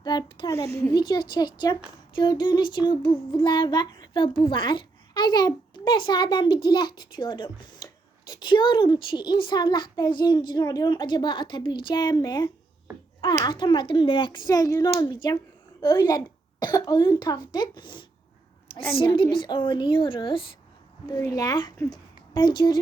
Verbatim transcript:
Ben bir tane bir video çekeceğim. Gördüğünüz gibi bular var ve bu var. Yani mesela ben bir dilek tutuyorum. Tutuyorum ki inşallah ben zengin oluyorum. Acaba atabileceğim mi? Aa, atamadım demek ki zengin olmayacağım. Öyle oyun taptık. Şimdi biz oynuyoruz. Böyle. Ben görüyorum.